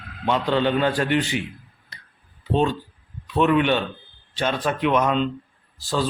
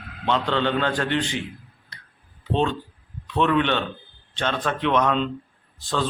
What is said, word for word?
मात्र लग्नाच्या दिवशी फोर फोर व्हीलर चारचाकी वाहन सजवून